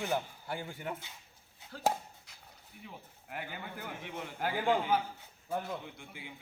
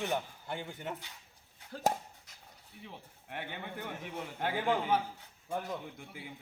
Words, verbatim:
বুঝলাম আগে বসি না কি জীব হ্যাঁ গেম হইতে জি বল আগে বল লাল বল তুই ধরতে গেম